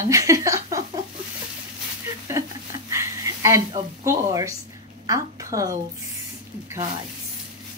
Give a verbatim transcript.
And of course, apples, guys.